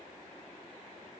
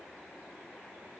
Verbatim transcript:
(no speech)